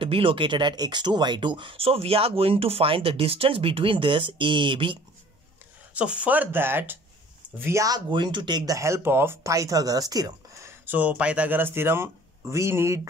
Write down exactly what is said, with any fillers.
to be located at x two, y two. So we are going to find the distance between this A B. So for that, we are going to take the help of Pythagoras theorem. So Pythagoras theorem, we need